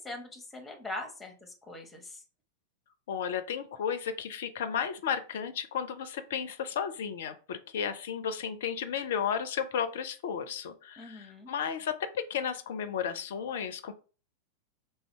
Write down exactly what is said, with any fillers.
Sendo de celebrar certas coisas. Olha, tem coisa que fica mais marcante quando você pensa sozinha, porque assim você entende melhor o seu próprio esforço. Uhum. Mas até pequenas comemorações,